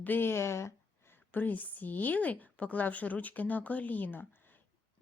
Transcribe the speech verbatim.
Де? Присіли, поклавши ручки на коліна.